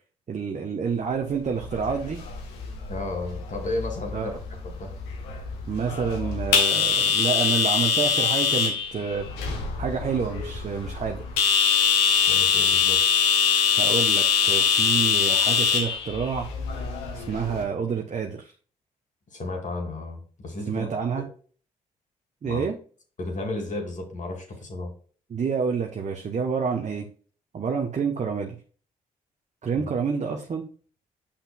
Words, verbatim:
اللي عارف انت الاختراعات دي. اه طب ايه مثلا آه. حاجه عملتها مثلا؟ آه، لا انا اللي عملتها اخر حاجه كانت آه، حاجه حلوه مش مش حاجه. كانت ايه بالظبط؟ هقول لك. في حاجه كده اختراع اسمها قدره قادر. سمعت عنها آه. بس دي سمعت بتتعمل ازاي؟ عنها؟ دي ما ايه؟ بتتعمل ازاي بالظبط، ما اعرفش تفاصيلها. دي اقول لك يا باشا، دي عباره عن ايه؟ عباره عن كريم كراميل. كريم مم. كراميل ده اصلا